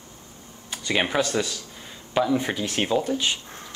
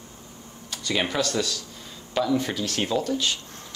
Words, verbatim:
So again, press this button for D C voltage,